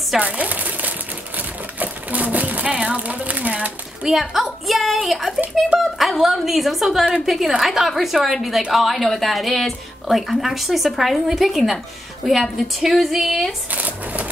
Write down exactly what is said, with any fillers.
started. What do we have? What do we have? We have, oh, yay! A Pick Me Pop! I love these. I'm so glad I'm picking them. I thought for sure I'd be like, oh, I know what that is. But like, I'm actually surprisingly picking them. We have the Twosies.